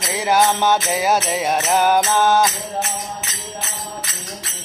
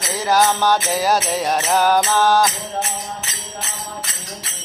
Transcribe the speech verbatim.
Srirama Jaya Jaya Rama